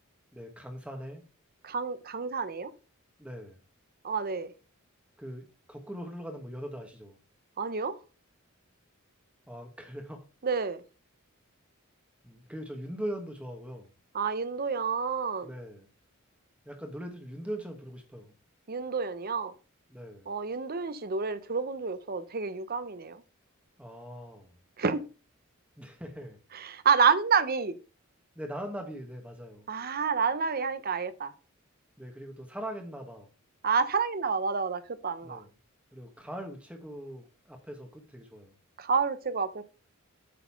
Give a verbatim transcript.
네, 강산에 강, 강산에요? 네, 아, 네. 그 거꾸로 흘러가는 뭐 연어도 아시죠? 아니요? 아, 그래요? 네. 음, 그리고 저 윤도현도 좋아하고요. 아, 윤도현. 네, 약간 노래도 좀 윤도현처럼 부르고 싶어요. 윤도현이요? 네, 어, 윤도현 씨 노래를 들어본 적이 없어서 되게 유감이네요. 아, 네, 아, 나는 나비. 네, 나은나비, 네, 맞아요. 아, 나는 나비 하니까 알겠다. 네, 그리고 또 사랑했나 봐. 아, 사랑했나 봐. 맞아, 맞아. 그것도 안다. 네, 그리고 가을 우체국 앞에서 그것도 되게 좋아요. 가을 최고 앞에